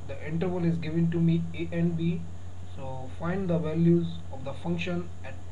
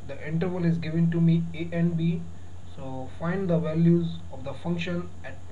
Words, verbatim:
the interval is given to me a and b. So find the values of the function at